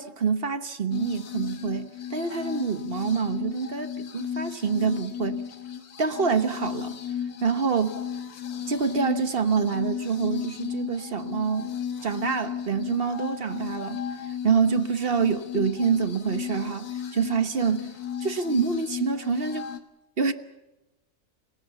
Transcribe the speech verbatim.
可能发情也可能会，但因为它是母猫嘛，我觉得应该发情应该不会，但后来就好了。然后结果第二只小猫来了之后，就是这个小猫长大了，两只猫都长大了，然后就不知道有有一天怎么回事哈，就发现就是你莫名其妙床上就有